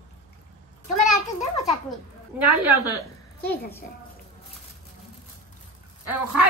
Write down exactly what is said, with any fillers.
তোমার একটা দেবো চাটনি? না, যাবে। ঠিক আছে। এ খাই